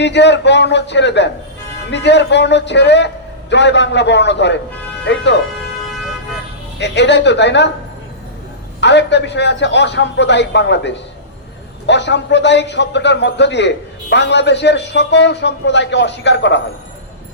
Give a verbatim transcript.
নিজের বর্ণ ছেড়ে দেন, নিজের বর্ণ ছেড়ে জয় বাংলা বর্ণ ধরেন, এই তো এটাই তো, তাই না? আরেকটা বিষয় আছে অসাম্প্রদায়িক বাংলাদেশ। অসাম্প্রদায়িক শব্দটার মধ্য দিয়ে বাংলাদেশের সকল সম্প্রদায়কে অস্বীকার করা হয়।